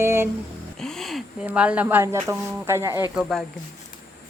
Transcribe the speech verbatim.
Mahal na mahal niya tong kanya eco bag.